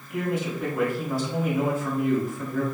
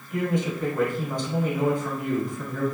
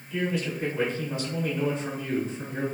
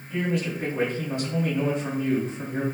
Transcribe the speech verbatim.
Dear Mister Pickwick, he must only know it from you, from your